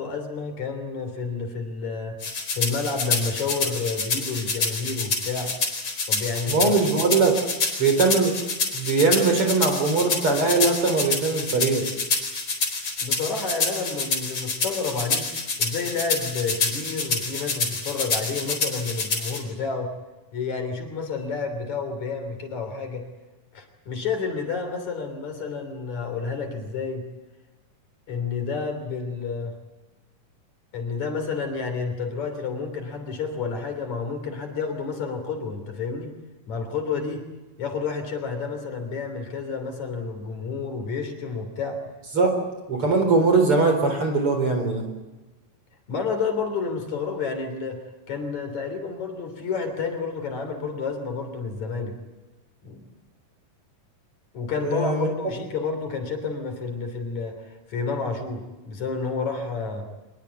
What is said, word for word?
أزمة كان في ال في ال في الملعب لما شاور بإيده للجماهير وبتاع. طب يعني ما هو مش بقول لك بيهتم بيعمل مشاكل مع الجمهور بتاع الأهلي أكتر ما بيهتم بالفريق. بصراحة يعني أنا مستغرب عليه إزاي لاعب كبير وفي ناس بتتفرج عليه مثلا من الجمهور بتاعه، يعني يشوف مثلا اللاعب بتاعه بيعمل كده أو حاجة. مش شايف إن ده مثلا مثلا أقولها لك إزاي، إن ده بال ان ده مثلا يعني انت دلوقتي لو ممكن حد شافه ولا حاجه، ما هو ممكن حد ياخده مثلا قدوه، انت فاهمني؟ مع القدوه دي ياخد واحد شبه ده مثلا بيعمل كذا مثلا للجمهور وبيشتم وبتاع. بالظبط. وكمان جمهور الزمالك فرحان باللي هو بيعمله ده. ما انا ده برضو اللي مستغربه، يعني اللي كان تقريبا برضو في واحد تاني برضو كان عامل برضو ازمه برضو للزمالك، وكان طالع برضو شيكا برضو كان شتم في ال في ال في امام عاشور بسبب ان هو راح